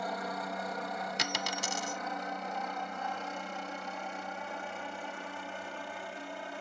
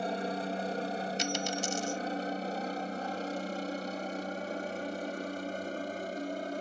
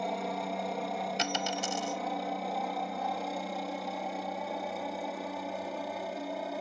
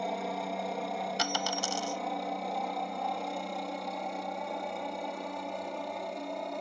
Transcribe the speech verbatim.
(no speech)